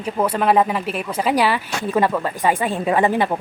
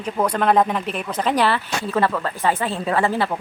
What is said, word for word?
Thank you po sa mga lahat na nagbigay po sa kanya. Hindi ko na po isa-isahin pero alam niyo na po